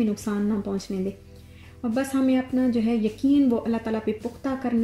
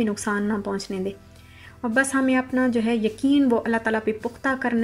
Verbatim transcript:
नुकसान ना पहुँचने दे। और बस हमें अपना जो है यकीन वो अल्लाह ताला पे पुख्ता करना